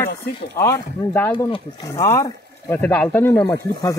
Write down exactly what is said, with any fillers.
और दाल दोनों और वैसे डालता नहीं मैं, मछली फंस